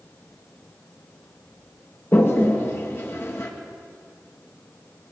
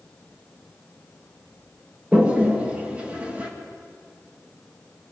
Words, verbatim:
(no speech)